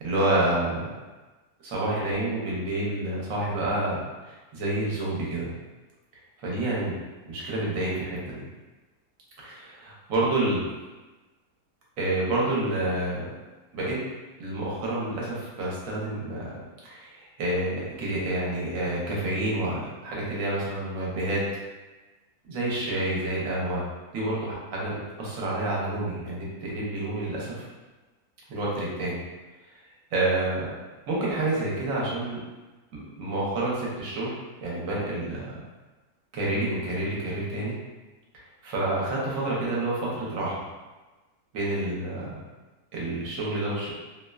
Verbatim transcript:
اللي هو صباحي نايم وبالليل صاحي بقى زي الزومبي كده. فدي يعني مشكلة بتضايقني في الحتة دي. برضه ال آآ برضه ال بقيت مؤخرًا للأسف باستخدم آآ ك يعني آآ كافيين وحاجات اللي هي مثلًا منبهات زي الشاي، زي القهوة، دي برضه حاجة بتأثّر عليَّ على نومي، يعني بتقلب لي يومي للأسف من وقت للتاني. آآ ممكن حاجة زي كده عشان م مؤخرًا سِبت الشغل، يعني بانقل كاريري من كارير لكارير تاني، فأخدت فترة كده اللي هو فترة راحة بين ال الشغل ده والش